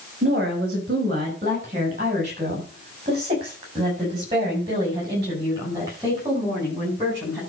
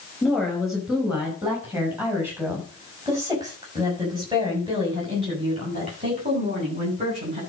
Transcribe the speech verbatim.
Nora was a blue-eyed, black-haired Irish girl, the sixth that the despairing Billy had interviewed on that fateful morning when Bertram had